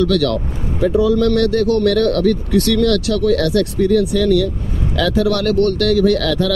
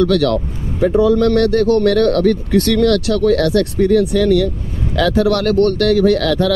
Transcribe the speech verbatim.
पे जाओ। पेट्रोल में मैं देखो मेरे अभी किसी में अच्छा कोई ऐसा एक्सपीरियंस है नहीं है। एथर वाले बोलते हैं कि भाई एथर